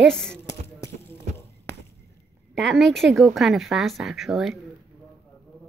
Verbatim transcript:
This, that makes it go kind of fast, actually.